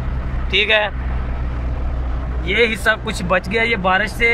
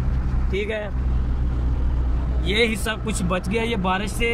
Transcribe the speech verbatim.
ठीक है, ये हिस्सा कुछ बच गया ये बारिश से।